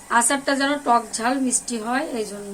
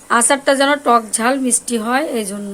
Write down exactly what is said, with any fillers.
আচারটা যেন টক ঝাল মিষ্টি হয় এই জন্য।